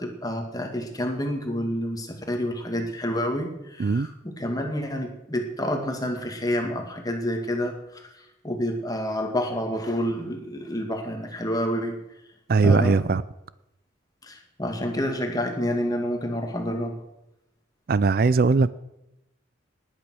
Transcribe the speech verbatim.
تبقى بتاع الcamping وال والسفاري والحاجات دي حلوة أوي، إمم. وكمان يعني بتقعد مثلًا في خيم أو حاجات زي كده، وبيبقى على البحر على طول، البحر هناك حلو أوي، ف أيوه، أيوه فاهمك. فعشان كده شجّعتني يعني إن أنا ممكن أروح أجرّبه. أنا عايز أقول لك